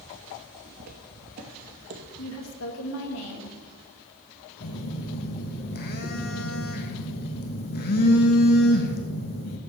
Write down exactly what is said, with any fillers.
You have spoken my name.